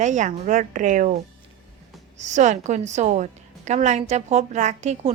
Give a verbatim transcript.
ได้อย่างรวดเร็วส่วนคนโสดกำลังจะพบรักที่คุณ